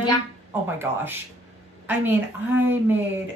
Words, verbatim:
Yeah. Oh my gosh. I mean, I made